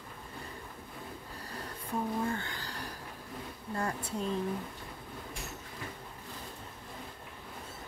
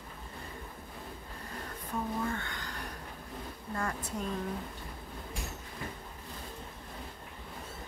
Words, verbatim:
four, nineteen.